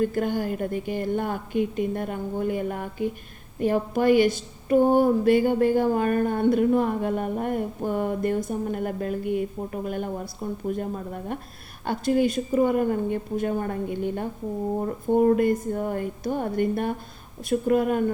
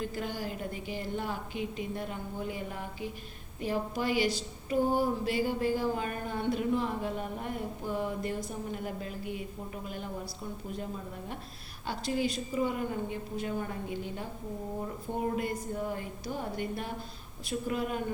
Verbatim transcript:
ವಿಗ್ರಹ ಇಡೋದಕ್ಕೆ ಎಲ್ಲ ಅಕ್ಕಿ ಹಿಟ್ಟಿಂದ ರಂಗೋಲಿ ಎಲ್ಲ ಹಾಕಿ ಯಪ್ಪ ಎಷ್ಟು ಬೇಗ ಬೇಗ ಮಾಡೋಣ ಅಂದ್ರೂ ಆಗಲ್ಲ. ದೇವಸ್ಥಾನನೆಲ್ಲ ಬೆಳಗ್ಗೆ ಫೋಟೋಗಳೆಲ್ಲ ಒರೆಸ್ಕೊಂಡು ಪೂಜೆ ಮಾಡಿದಾಗ ಆ್ಯಕ್ಚುಲಿ ಶುಕ್ರವಾರ ನನಗೆ ಪೂಜೆ ಮಾಡೋಂಗಿರಲಿಲ್ಲ. ಫೋರ್ ಫೋರ್ ಡೇಸ್ ಇತ್ತು. ಅದರಿಂದ ಶುಕ್ರವಾರ